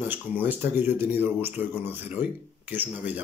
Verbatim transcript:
como esta que yo he tenido el gusto de conocer hoy, que es una bella